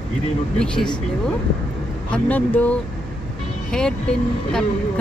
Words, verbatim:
ವೀಕ್ಷಿಸಿದೆವು. ಹನ್ನೊಂದು hair pin cut